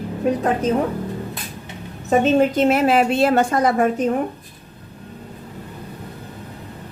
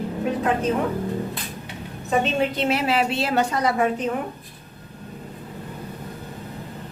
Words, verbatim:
Fill करती हूँ। सभी मिर्ची में मैं भी ये मसाला भरती हूँ।